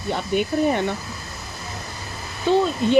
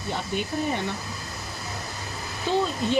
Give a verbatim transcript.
ये आप देख रहे हैं ना। तो ये